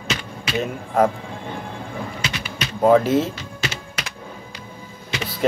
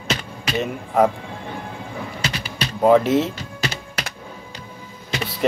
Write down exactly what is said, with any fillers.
in a body, उसके